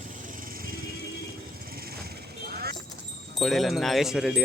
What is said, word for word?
కొడేల Nageswara Reddy